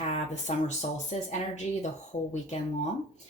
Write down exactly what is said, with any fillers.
have the summer solstice energy the whole weekend long.